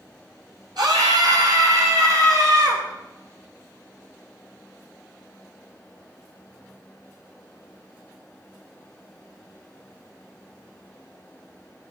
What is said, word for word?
(no speech)